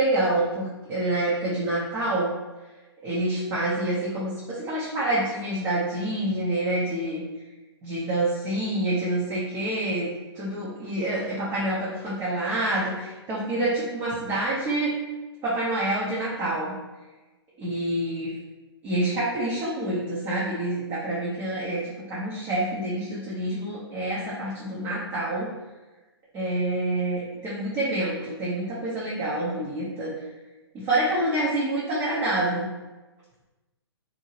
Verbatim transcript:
Legal, porque na época de Natal, eles fazem, assim, como se fosse aquelas paradinhas da Disney, né, de de dancinha, de não sei quê, tudo e é é Papai Noel pra tudo quanto é lado, então vira tipo uma cidade de Papai Noel de Natal. E e eles capricham muito, sabe, eles dá pra ver que é é tipo o carro-chefe deles do turismo é essa parte do Natal, eh, tem muito evento, tem muita coisa legal, bonita, e fora que é um lugarzinho muito agradável.